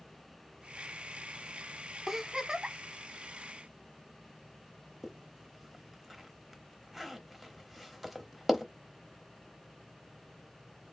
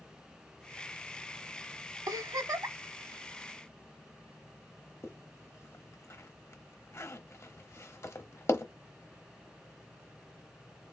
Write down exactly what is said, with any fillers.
(no speech)